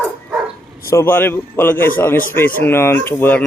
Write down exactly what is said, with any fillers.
So bali pala guys ang spacing ng tubular